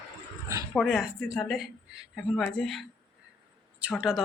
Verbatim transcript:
পরে আসছি তাহলে। এখন বাজে ছটা দশ।